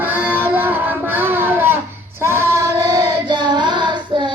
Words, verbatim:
मावा मावा सारे जहां से